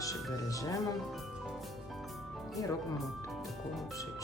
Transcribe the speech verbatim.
Ще бережемо і робимо таку шипку.